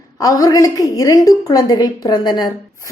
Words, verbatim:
அவர்களுக்கு இரண்டு குழந்தைகள் பிறந்தனர்.